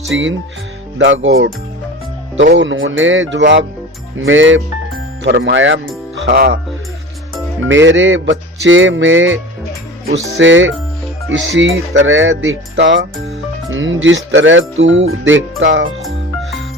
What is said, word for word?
Seen the God. तो उन्होंने जवाब में फरमाया, हाँ मेरे बच्चे में उससे इसी तरह दिखता जिस तरह तू देखता